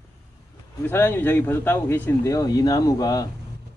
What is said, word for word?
우리 사장님이 저기 벌써 따고 계시는데요. 이 나무가